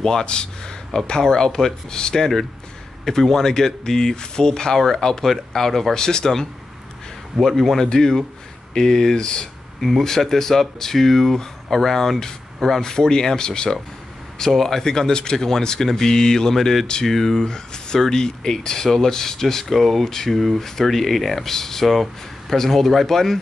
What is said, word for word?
watts of power output standard. If we want to get the full power output out of our system, what we want to do is move, set this up to around around forty amps or so. So I think on this particular one, it's going to be limited to thirty-eight. So let's just go to thirty-eight amps. So press and hold the right button.